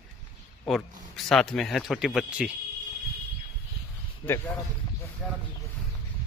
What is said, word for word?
और साथ में है छोटी बच्ची। देखो